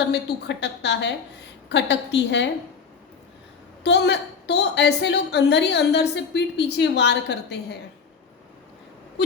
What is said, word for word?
में तू खटकता है, खटकती है, तो मैं तो ऐसे लोग अंदर ही अंदर से पीठ पीछे वार करते हैं।